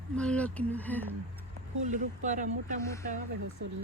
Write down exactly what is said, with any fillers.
મને લખીનું હે ફૂલ રૂપારા મોટા મોટા આવે છે સોલ